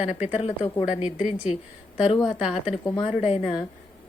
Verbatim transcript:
తన పితరులతో కూడా నిద్రించి తరువాత అతని కుమారుడైన